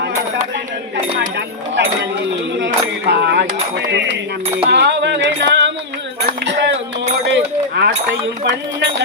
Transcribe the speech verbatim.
ஆட்டையும் வண்ணங்கள்